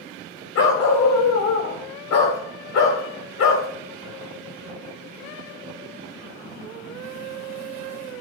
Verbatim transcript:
(no speech)